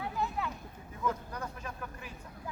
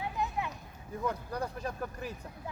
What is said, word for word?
Ігор, треба спочатку відкритися.